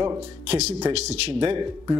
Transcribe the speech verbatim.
Kesin test içinde